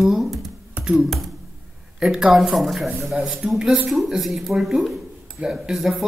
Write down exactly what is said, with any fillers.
two, two. It can't form a triangle as two plus two is equal to, that is the first